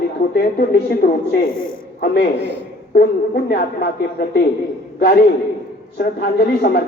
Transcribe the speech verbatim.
होते हैं तो निश्चित रूप से हमें उन पुण्य आत्मा के प्रति गहरी श्रद्धांजलि समर्पित